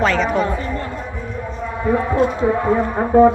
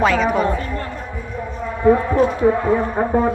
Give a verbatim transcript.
ปล่อยกระทงจุดทูบจุดเทียนอันบน